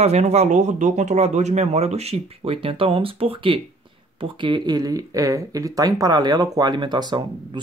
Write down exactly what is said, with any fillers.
está vendo o valor do controlador de memória do chip, oitenta ohms. Por quê? Porque ele é, ele está em paralelo com a alimentação do